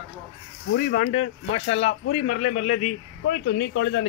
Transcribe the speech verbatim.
पूरी वंड माशाअल्लाह पूरी मरले मरले दी कोई धुन्नी कोले दा